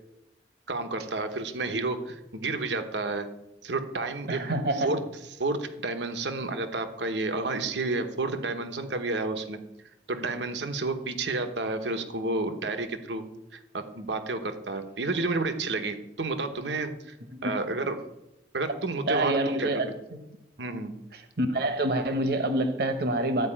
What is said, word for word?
काम करता है, फिर उसमें हीरो गिर भी जाता है, फिर वो टाइम एक फोर्थ फोर्थ डायमेंशन आ जाता है आपका, ये हाँ इसलिए भी है, फोर्थ डायमेंशन का भी आया है उसमें। तो डायमेंशन से वो पीछे जाता है, फिर उसको वो डायरी के थ्रू बातें वो करता है। ये तो चीजें मुझे बड़ी अच्छी लगी। तुम बताओ तुम्हें अ, अगर अगर तुम होते हाँ वहां तो यार तुम क्या मुझे करते? अच्छे हम्म हम्म। मैं तो भाई मुझे अब लगता है तुम्हारी बात